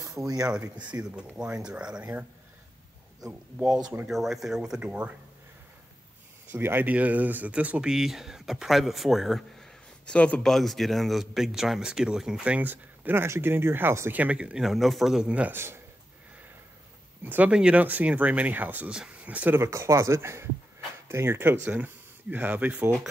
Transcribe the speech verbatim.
roughly, I don't know if you can see where the lines are at on here. The wall's going to go right there with a door. So the idea is that this will be a private foyer. So if the bugs get in, those big giant mosquito looking things, they don't actually get into your house. They can't make it, you know, no further than this. Something you don't see in very many houses. Instead of a closet to hang your coats in, you have a full